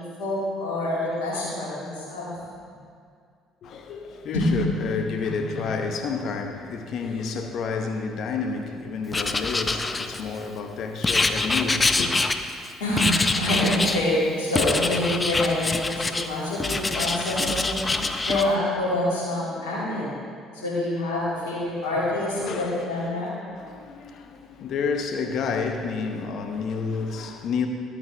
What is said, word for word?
folk or restaurant stuff. You should uh, give it a try sometime. It can be surprisingly dynamic even without layers. It's more about texture and mood. I appreciate so maybe uh, philosophy also, though I put on some ambient. So do you have a favorite artist in that genre? There's a guy named uh, Niels Neil